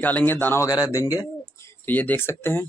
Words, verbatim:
क्या लेंगे, दाना वगैरह देंगे। तो ये देख सकते हैं